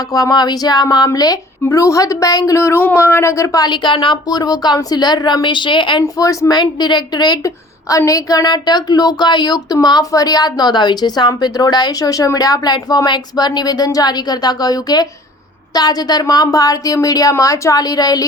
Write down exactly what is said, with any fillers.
નાખવામાં આવી છે। આ મામલે બૃહદ બેંગલુરુ મહાનગરપાલિકાના પૂર્વ કાઉન્સિલર રમેશે એન્ફોર્સમેન્ટ ડિરેક્ટરેટ અને કર્ણાટક લોકાયુક્તમાં ફરિયાદ નોંધાવી છે। સામ પિત્રોડાએ સોશિયલ મીડિયા પ્લેટફોર્મ એક્સ પર નિવેદન જારી કરતા કહ્યું કે તાજેતરમાં ભારતીય મીડિયામાં ચાલી રહેલી